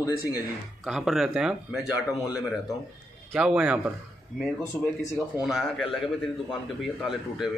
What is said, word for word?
उदय सिंह है जी। कहाँ पर रहते हैं आप? मैं जाटा मोहल्ले में रहता हूँ। क्या हुआ यहाँ पर? मेरे को सुबह किसी का फ़ोन आया, कह लगा मैं तेरी दुकान के भैया ताले टूटे हुए।